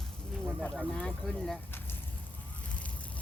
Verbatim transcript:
พัฒนาขึ้นแล้ว